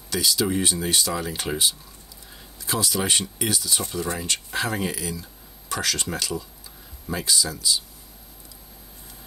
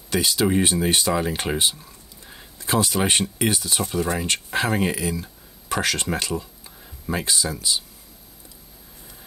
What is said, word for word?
they're still using these styling clues. The Constellation is the top of the range. Having it in precious metal makes sense.